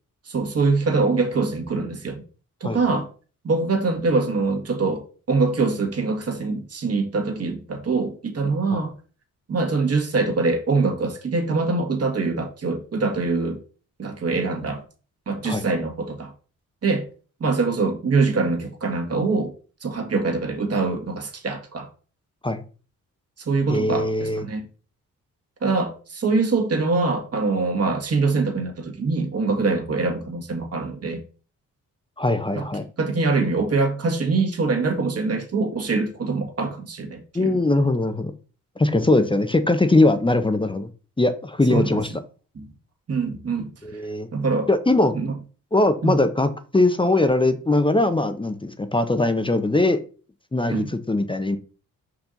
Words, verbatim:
そう、そういう聞き方が音楽教室に来るんですよ。とはい。か、僕が例えばその、ちょっと音楽教室見学させにしに行った時だと、いたのはは、まあ、そのじゅっさいとかで音楽が好きで、たまたま歌という楽器を、歌という楽器を選んだ、まあ、10はい。歳の子とか。で、まあ、それこそミュージカルの曲かなんかを、その発表会とかで歌うのが好きだとか、はい。そういうことがですかえー、ね。ただ、そういう層っていうのは、あの、まあ、進路選択になった時に音楽大学を選ぶ可能性もあるので、はいはいまあ、はい。結果的にある意味、オペラ歌手に将来になるかもしれない人を教えることもあるかもしれないっていう。うん、なるほどなるほど。確かにそうですよね。結果的には、なるほどなるほど。いや、腑にそうなんですよ。落ちました。うんうん。えー、だから、じゃあ今な、はまだうん、学生さんをやられながら、まあ、なんていうんですかね、パートタイムジョブでつなぎつつみたいな